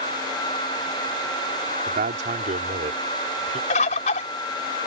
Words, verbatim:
A bad time to admit it.